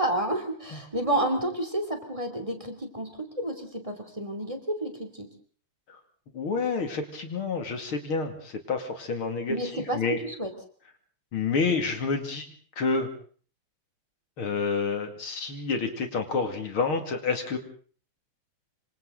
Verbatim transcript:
Ah, hein. Mais bon, en même temps, tu sais, ça pourrait être des critiques constructives aussi, c'est pas forcément négatif les critiques. Ouais, effectivement, je sais bien, c'est pas forcément Mais c'est négatif, pas ce que tu mais souhaites. mais je me dis que, heu, si elle était encore vivante, est-ce que